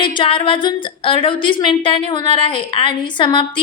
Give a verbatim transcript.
चार वाजून अडतीस मिनिटांनी होणार आहे आणि समाप्ती